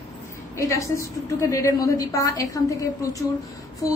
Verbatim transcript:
এটা আসছে টুকটুকে রেডের মধ্যে। দীপা এখান থেকে প্রচুর ফুল